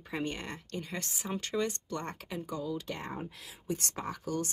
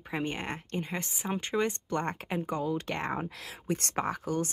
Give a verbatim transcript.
premiere in her sumptuous black and gold gown with sparkles